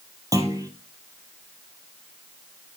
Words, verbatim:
(no speech)